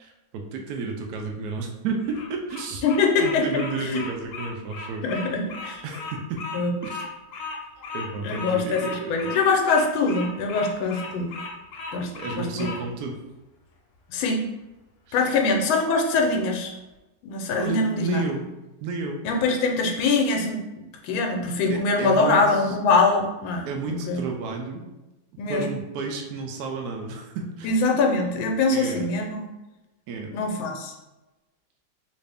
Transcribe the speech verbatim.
Pô, ter que ter de ir à tua casa comer, não? Não ter de ir à tua casa comer, faz favor. Eu gosto dessas coisas. Eu gosto de quase tudo. Eu gosto de quase tudo. Gosto, És uma gosto pessoa muito. com tudo. Sim, praticamente. Só não gosto de sardinhas. Na sardinha não diz Nem nada. eu, nem eu. É um peixe que tem muita espinha, assim, pequeno. Prefiro É, comer é uma dourada, um muito, robalo. Não é é? muito Sim. trabalho para Mesmo. um peixe que não sabe a nada. Exatamente. Eu penso assim, É, eu não, é. não faço.